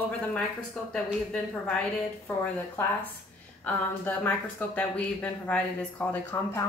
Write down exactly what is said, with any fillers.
over the microscope that we have been provided for the class. Um, the microscope that we've been provided is called a compound